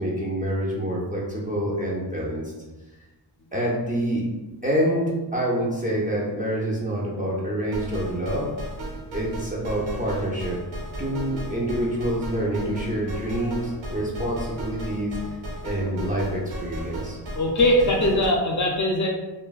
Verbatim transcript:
making marriage more flexible and balanced. At the end, I would say that marriage is not about arranged or love, it's about partnership. Two individuals learning to share dreams, responsibilities, and life experience. Okay, that is a that is a